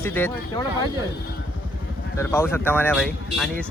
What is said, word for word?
देत तर पाहू शकता मला भाई. आणि